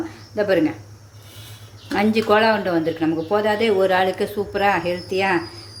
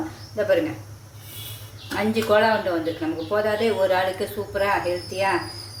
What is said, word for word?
இந்த பாருங்கள் அஞ்சு கோலா உருண்டை வந்திருக்கு. நமக்கு போதாதே ஒரு ஆளுக்கு சூப்பராக ஹெல்த்தியாக